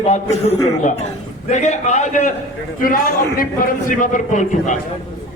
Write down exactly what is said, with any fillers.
बात को शुरू करूंगा। देखिए, आज चुनाव अपनी परम सीमा पर पहुंच चुका है।